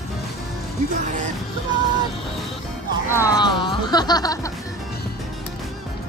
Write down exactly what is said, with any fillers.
You got it! Come on! Aww.